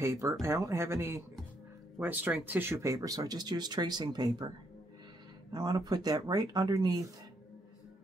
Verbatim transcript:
paper. I don't have any wet strength tissue paper, so I just use tracing paper. I want to put that right underneath